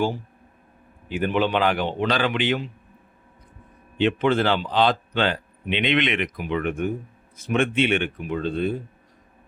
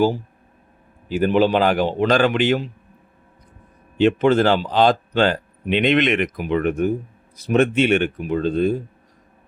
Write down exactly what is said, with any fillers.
இதன் மூலமாக உணர முடியும். எப்பொழுது நாம் ஆத்ம நினைவில் இருக்கும் பொழுது, ஸ்மிருதியில் இருக்கும் பொழுது,